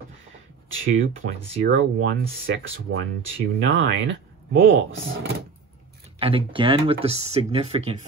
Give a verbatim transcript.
two point zero one six one two nine moles. And again, with the significant